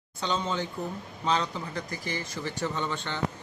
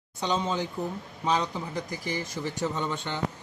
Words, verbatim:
আসসালামু আলাইকুম, মা রত্ন ভান্ডার থেকে শুভেচ্ছা ভালোবাসা।